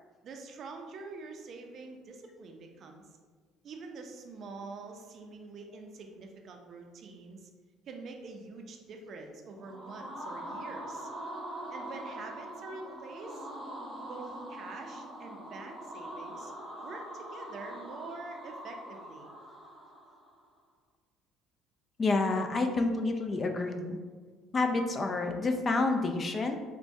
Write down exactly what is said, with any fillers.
The stronger your saving discipline becomes, even the small, seemingly insignificant routines can make a huge difference over months or years. And when habits are in place, both cash and bank savings work together more effectively. Yeah, I completely agree. Habits are the foundation,